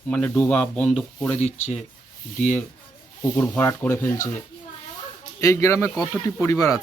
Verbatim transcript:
মানে ডোবা বন্ধ করে দিচ্ছে, দিয়ে পুকুর ভরাট করে ফেলছে। এই গ্রামে কতটি পরিবার আছে?